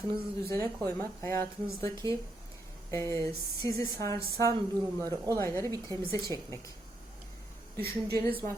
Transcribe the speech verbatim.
hayatınızı düzene koymak, hayatınızdaki e, sizi sarsan durumları, olayları bir temize çekmek. Düşünceniz, bak